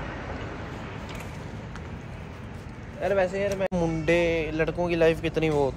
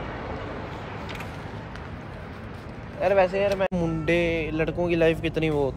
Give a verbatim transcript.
यार वैसे यार मैं मुंडे लड़कों की लाइफ कितनी वो